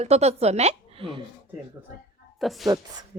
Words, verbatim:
तो तसं नाही तसंच